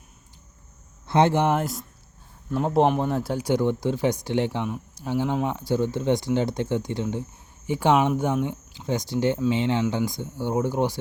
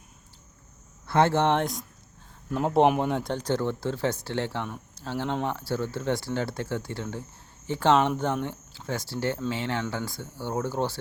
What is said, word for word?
Hi guys, നമ്മൾ പോകാൻ പോകുന്നത് വെച്ചാൽ ചെറുവത്തൂർ ഫെസ്റ്റിലേക്കാണ്. അങ്ങനെ നമ്മൾ ചെറുവത്തൂർ ഫെസ്റ്റിൻ്റെ അടുത്തേക്ക് എത്തിയിട്ടുണ്ട്. ഈ കാണുന്നതാണ് ഫെസ്റ്റിൻ്റെ മെയിൻ എൻട്രൻസ്. Road cross